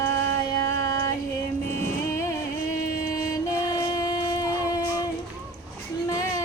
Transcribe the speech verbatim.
आया है मेले में